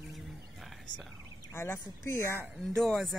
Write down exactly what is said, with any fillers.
Sawa. Alafu pia ndoa za